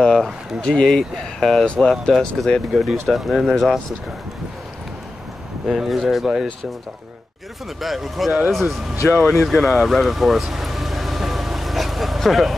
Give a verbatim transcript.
Uh, G eight has left us because they had to go do stuff, and then there's Austin's car. And here's everybody just chilling, talking around. Get it from the back. We'll yeah, this is Joe, and he's gonna rev it for us.